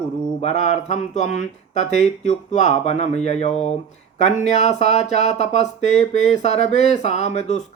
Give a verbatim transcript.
उरुबरार्थं त्वं तथेत्युक्त्वा वनं ययौ कन्या सा च तपस्तेपे सर्वेषां दुष्क